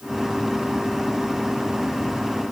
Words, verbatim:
(no speech)